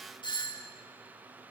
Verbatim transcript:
(no speech)